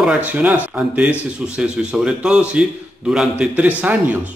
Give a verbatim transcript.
reaccionás ante ese suceso? Y sobre todo si durante tres años